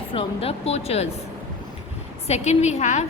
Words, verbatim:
from the poachers. Second, we have